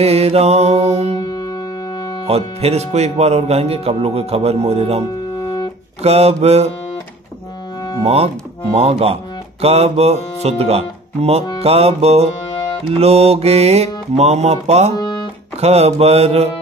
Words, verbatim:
राम। और फिर इसको एक बार और गाएंगे, कब लोग खबर मोरे राम। कब माँ माँ गा, कब शुद्ध गा, म कब लोगे मामा पा खबर